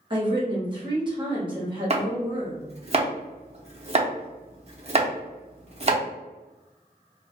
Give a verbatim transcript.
I've written him three times and have had no word.